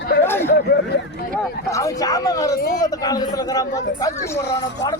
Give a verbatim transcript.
அவன் சாமகார தூக்கத்தை காலத்துல இருக்கிறான் கல்வி போடுறான் பாடம்